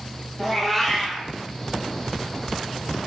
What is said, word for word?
(no speech)